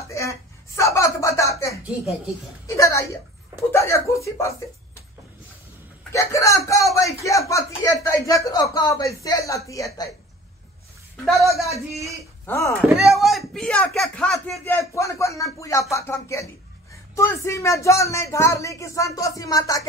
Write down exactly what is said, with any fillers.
हैं, सब बात बताते हैं। ठीक है ठीक है, इधर आइए, उतरिए कुर्सी पर से। केकरा कहबै के पतिएतै, जकरो कहबै से लतिएतै। दरोगा जी, हाँ रे ओइ पिया के खातिर जे कोन कोन पूजा पाठ हम केली, तुलसी में जल नहीं ढारली कि संतोषी माता के